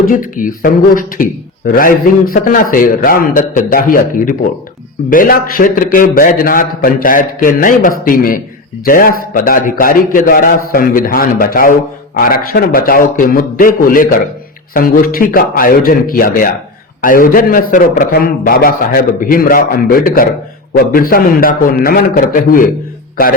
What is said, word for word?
आयोजित की संगोष्ठी। राइजिंग सतना से रामदत्त दाहिया की रिपोर्ट। बेला क्षेत्र के बैजनाथ पंचायत के नई बस्ती में जयास पदाधिकारी के द्वारा संविधान बचाओ आरक्षण बचाओ के मुद्दे को लेकर संगोष्ठी का आयोजन किया गया। आयोजन में सर्वप्रथम बाबा साहेब भीमराव अंबेडकर व बिरसा मुंडा को नमन करते हुए